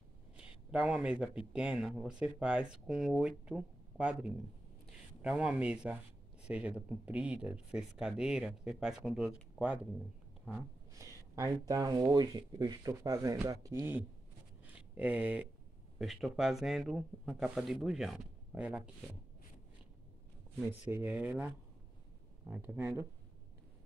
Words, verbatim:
Para uma mesa pequena, você faz com oito quadrinhos. Para uma mesa, seja da comprida, seja cadeira, você faz com doze quadrinhos, tá? Aí, então, hoje eu estou fazendo aqui, é, eu estou fazendo uma capa de bujão. Olha ela aqui, ó. Comecei ela, aí tá vendo?